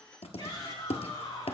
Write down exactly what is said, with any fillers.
(no speech)